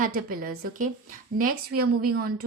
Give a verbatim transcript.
caterpillars. Okay, next we are moving on to